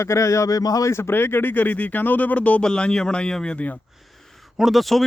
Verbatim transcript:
ਕਰਿਆ ਜਾਵੇ। ਮੈਂ ਕਿਹਾ ਬਾਈ ਸਪਰੇਅ ਕਿਹੜੀ ਕਰੀ ਤੀ? ਕਹਿੰਦਾ ਉਹਦੇ ਪਰ ਦੋ ਬੱਲਾਂ ਜੀਆਂ ਬਣਾਈਆਂ ਵੀਆਂ ਤੀਆਂ। ਹੁਣ ਦੱਸੋ ਵੀ